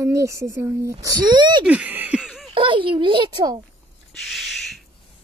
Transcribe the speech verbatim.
And this is only a two. Oh, you little. Shh.